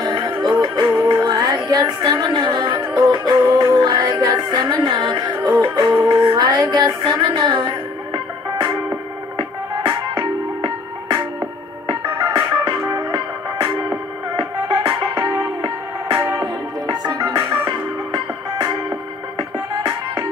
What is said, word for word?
Oh, oh, I got stamina. Oh, oh, I got stamina. Oh, oh, I got stamina.